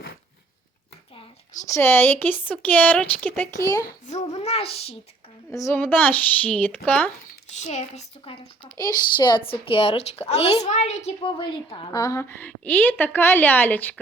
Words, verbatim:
Ще якісь цукерочки такі. Зубна щітка. Зубна щітка. Ще якась цукерочка. І ще цукерочка. Але і... смайлики повилітали. Ага. І така лялечка.